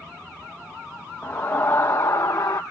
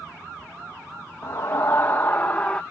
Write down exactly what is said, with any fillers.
(no speech)